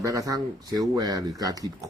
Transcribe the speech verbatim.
แม้กระทั่งเชลแวร์หรือการกิน